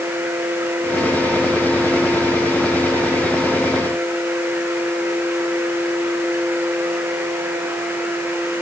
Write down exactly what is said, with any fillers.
(no speech)